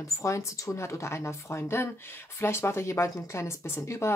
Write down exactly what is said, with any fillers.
Freund zu tun hat oder einer Freundin. Vielleicht war da jemand ein kleines bisschen über